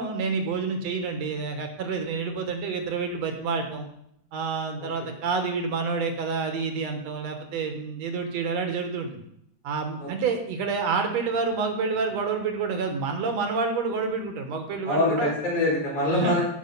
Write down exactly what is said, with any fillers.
నేను ఈ భోజనం చేయనండి. నాకు అక్కర్లేదు నేను వెళ్ళిపోతుంటే ఇద్దరు వెళ్లి బతిమాలటం. ఆహ్, తర్వాత కాదు వీడు మనోడే కదా! అది ఇది అనటం. లేకపోతే ఏదోకటి చేయడం అలాంటివి జరుగుతూ ఉంటుంది. ఆహ్, అంటే ఓకే. ఇక్కడ ఆడపెళ్లి వారు, మగ పెళ్లి వారు గొడవలు పెట్టుకోవడం కాదు. మనలో మనవాళ్ళు కూడా గొడవ పెట్టుకుంటారు. మగ పెళ్లి వాళ్ళు అవును. కూడా ఖచ్చితంగా జరిగింది. మనలో మనం